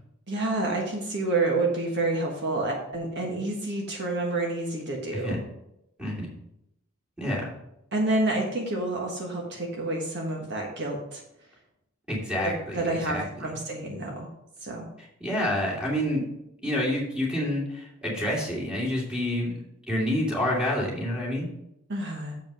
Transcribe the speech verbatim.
Yeah, I can see where it would be very helpful a and and easy to remember and easy to do. Mhm. Mhm. Yeah. And then I think it will also help take away some of that guilt that Exactly, that I have from exactly. saying no, so Yeah, I mean, you know, you you can address it, you know, you just be your needs are valid, you know what I mean? Uh-huh.